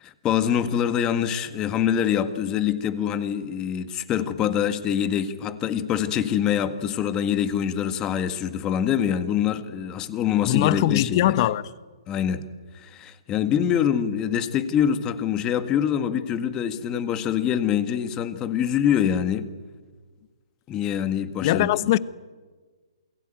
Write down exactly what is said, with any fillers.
Bazı noktalarda yanlış e, hamleler yaptı. Özellikle bu hani e, Süper Kupa'da işte yedek, hatta ilk başta çekilme yaptı. Sonradan yedek oyuncuları sahaya sürdü falan, değil mi? Yani bunlar e, aslında olmaması Bunlar çok gereken ciddi şeyler. hatalar. Aynen. Yani bilmiyorum ya, destekliyoruz takımı, şey yapıyoruz ama bir türlü de istenen başarı gelmeyince insan tabii üzülüyor yani. Niye yani Ya başarı ben aslında